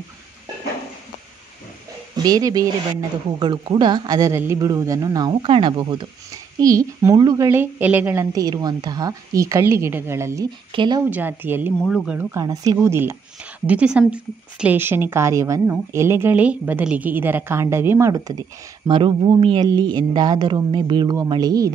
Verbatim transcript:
ಬೇರೆ ಬೇರೆ ಬಣ್ಣದ ಹೂಗಳು ಕೂಡ ಅದರಲ್ಲಿ ಬಿಡುವುದನ್ನು ನಾವು ಕಾಣಬಹುದು. ಈ ಮುಳ್ಳುಗಳೇ ಎಲೆಗಳಂತೆ ಇರುವಂತಹ ಈ ಕಳ್ಳಿ ಗಿಡಗಳಲ್ಲಿ ಕೆಲವು ಜಾತಿಯಲ್ಲಿ ಮುಳ್ಳುಗಳು ಕಾಣಸಿಗುವುದಿಲ್ಲ. ದ್ಯುತಿಸಂಶ್ಲೇಷಣೆ ಕಾರ್ಯವನ್ನು ಎಲೆಗಳೇ ಬದಲಿಗೆ ಇದರ ಕಾಂಡವೇ ಮಾಡುತ್ತದೆ. ಮರುಭೂಮಿಯಲ್ಲಿ ಎಂದಾದರೊಮ್ಮೆ ಬೀಳುವ ಮಳೆಯೇ